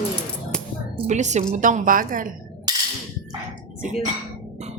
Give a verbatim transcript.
Bilis yung butang bagal. Sige.